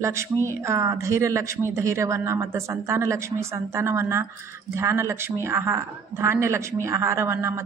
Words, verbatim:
ಲಕ್ಷ್ಮಿ ಧೈರ್ಯಲಕ್ಷ್ಮಿ ಧೈರ್ಯವನ್ನು ಮತ್ತು ಸಂತಾನ ಲಕ್ಷ್ಮಿ ಸಂತಾನವನ್ನು, ಧ್ಯಾನ ಲಕ್ಷ್ಮಿ ಆಹಾ ಧಾನ್ಯ ಲಕ್ಷ್ಮಿ ಆಹಾರವನ್ನು ಮತ್ತು